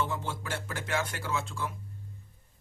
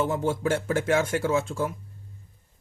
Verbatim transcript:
मैं बहुत बड़े बड़े प्यार से करवा चुका हूँ।